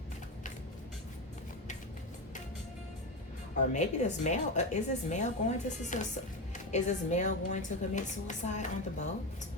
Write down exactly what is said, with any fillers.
Or maybe this male, uh, is this male going to suicide? Is this male going to commit suicide on the boat?